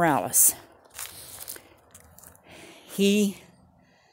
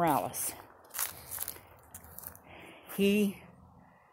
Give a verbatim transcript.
Morales. He